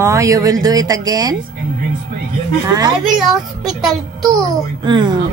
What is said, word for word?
Oh, you will do it again? I will hospital too. Mm.